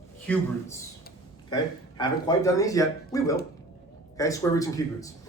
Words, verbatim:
cube roots. Okay, haven't quite done these yet. We will. Okay, square roots and cube roots.